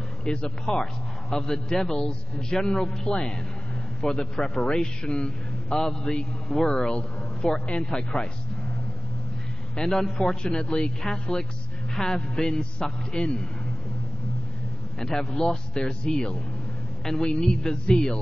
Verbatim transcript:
is a part of the devil's general plan for the preparation of the world for Antichrist. And unfortunately, Catholics have been sucked in and have lost their zeal, and we need the zeal